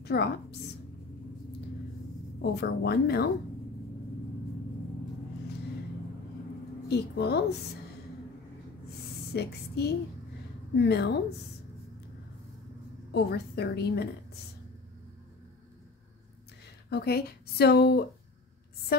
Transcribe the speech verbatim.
drops over one mil equals sixty mils over thirty minutes. Okay, so some